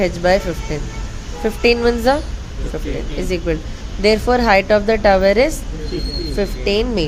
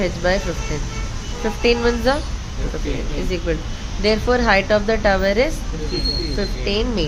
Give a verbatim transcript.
h by fifteen. fifteen ones are fifteen is equal. Therefore height of the tower is fifteen meters.